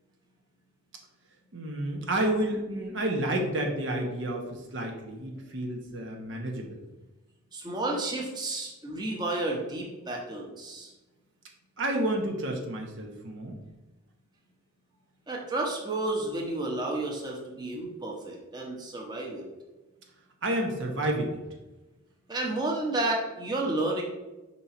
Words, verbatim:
Mm, I will. mm, I like that the idea of slightly. It feels uh, manageable. Small shifts rewire deep patterns. I want to trust myself more. Yeah, trust grows when you allow yourself to be imperfect and survive it. I am surviving it. And more than that, you're learning.